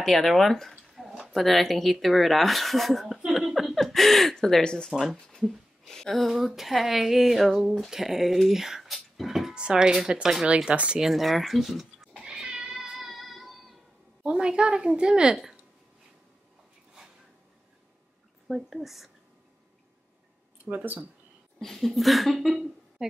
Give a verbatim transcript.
the other one, but then I think he threw it out. So there's this one. Okay, okay. Sorry if it's like really dusty in there. Oh my god, I can dim it! Like this. What about this one? I